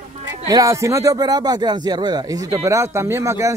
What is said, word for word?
Mira, si no te operas vas a quedar en silla de ruedas. Y si te operas también vas a quedar en